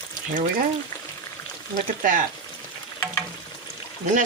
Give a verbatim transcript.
Here we go. Look at that. Isn't that